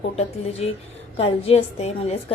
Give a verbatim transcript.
पोटातली जी काळजी असते म्हणजेच